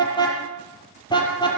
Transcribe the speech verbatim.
(no speech)